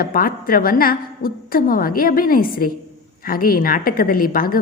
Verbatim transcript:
ಪಾತ್ರವನ್ನು ಉತ್ತಮವಾಗಿ ಅಭಿನಯಿಸ್ರಿ. ಹಾಗೆ ಈ ನಾಟಕದಲ್ಲಿ ಭಾಗ